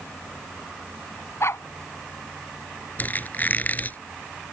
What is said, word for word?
(no speech)